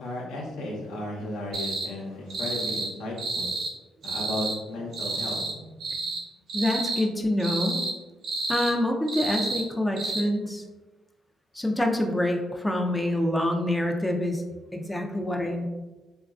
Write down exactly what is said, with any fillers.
Her essays are hilarious and incredibly insightful uh, about mental health. That's good to know. I'm open to essay collections. Sometimes a break from a long narrative is exactly what I